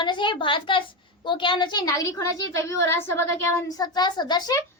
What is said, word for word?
होना चाहिए, भारत का वो क्या होना चाहिए, नागरिक होना चाहिए, तभी वो राज्यसभा का क्या बन सकता है, सदस्य